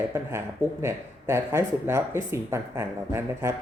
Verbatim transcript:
ปัญหาปุ๊บเนี่ยแต่ท้ายสุดแล้วไอ้สิ่งต่างๆเหล่านั้นนะครับ